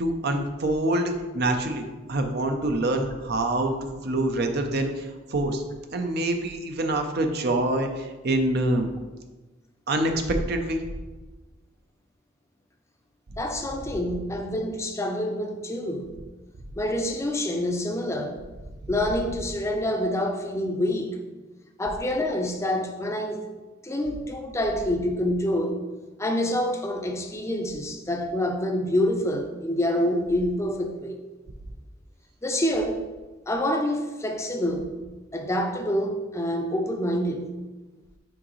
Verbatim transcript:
to unfold naturally. I want to learn how to flow rather than force, and maybe even after joy in uh, unexpected way. That's something I've been struggling with too. My resolution is similar, learning to surrender without feeling weak. I've realized that when I cling too tightly to control, I miss out on experiences that would have been beautiful in their own imperfect way. This year, I want to be flexible, adaptable, and open minded.